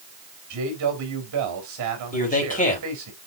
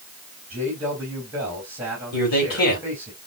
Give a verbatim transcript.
J W Bell sat on Here the they chair camp. Facing.